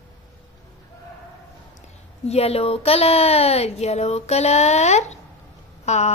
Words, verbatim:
Yellow color, yellow color.